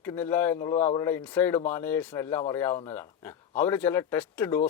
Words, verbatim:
ക്കുന്നില്ല എന്നുള്ളത് അവരുടെ ഇൻസൈഡ് മാനേജേഴ്സിനെല്ലാം അറിയാവുന്നതാണ്. അവർ ചില ടെസ്റ്റ് ഡോസ്